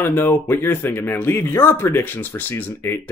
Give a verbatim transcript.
I want to know what you're thinking, man. Leave your predictions for season eight